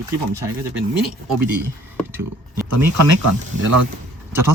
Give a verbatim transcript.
ที่ผมใช้ก็จะเป็น Mini โอ บี ดี ทู ตอนนี้ connect ก่อนเดี๋ยวเรา